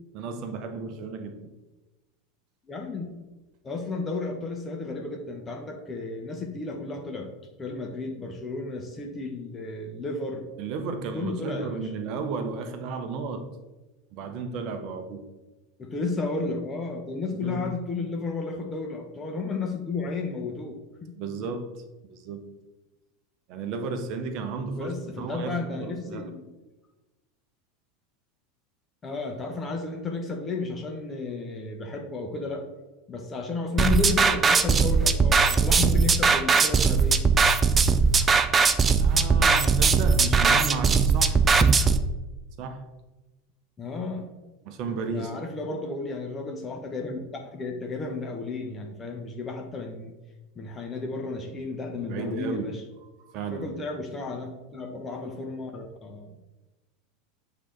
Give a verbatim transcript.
انا اصلا بحب برشلونه جدا. يا عم انت اصلا دوري ابطال السنه دي غريبه جدا. انت عندك آه، الناس التقيله كلها طلعت، ريال مدريد، برشلونه، السيتي، ال- الليفر، الليفر كان كله طلع يا متصدر من باشا. الاول واخد اعلى نقط، وبعدين طلع بعقوبه. كنت لسه هقول لك اه ده الناس كلها قعدت تقول الليفر هو اللي هياخد دوري الابطال، هم الناس ادوا عين موتوه. بالظبط، بالظبط. يعني الليفر السنه دي كان عنده فرصه بس ان فانت هو عارف بقى ياخد انا نفسي. الذهبي. اه انت عارف انا عايز الانتر يكسب ليه؟ مش عشان آه، بحبه او كده، لا، بس عشان عثمان ديمبلي يبقى يكسب دوري الابطال، صلاح ممكن يكسب الكره الذهبيه. اه تصدق مش مجمع، صح. صح. اه عشان انا باريس. عارف، لو برضه بقول يعني الراجل صلاح ده جايبها من تحت، جاي- ده جايبها من مقاولين يعني، فاهم؟ مش جايبها حتى من من حي نادي بره ناشئين، ده ده من بعيد مقاولين يا قوي. باشا. فعلا. الراجل تعب واشتغل على نفسه، طلع بره عمل فورمه آه،